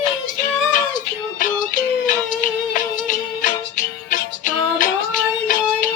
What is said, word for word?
(no speech)